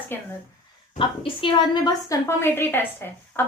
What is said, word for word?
के अंदर। अब इसके बाद में बस कंफर्मेटरी टेस्ट है। अब